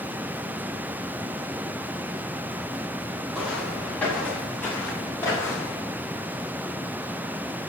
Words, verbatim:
(no speech)